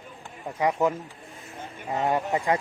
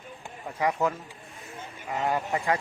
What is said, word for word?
ประชาชนประชา